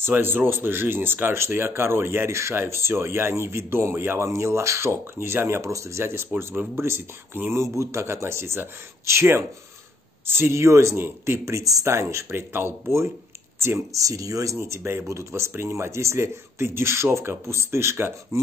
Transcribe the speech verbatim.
в своей взрослой жизни скажет, что я король, я решаю все, я неведомый, я вам не лошок, нельзя меня просто взять, использовать, выбросить, к нему будут так относиться. Чем серьезнее ты предстанешь пред толпой, тем серьезнее тебя и будут воспринимать. Если ты дешевка, пустышка,